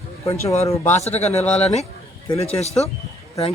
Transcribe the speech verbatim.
కొంచెం వారు బాసటగా నిలవాలని తెలియచేస్తూ